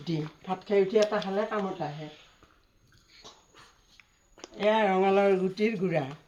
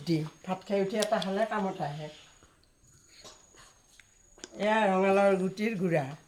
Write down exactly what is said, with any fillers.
ডিম ভাত খাই উঠি এটা খালে কামত আহে। এয়া ৰঙালাওৰ গুটিৰ গুড়া।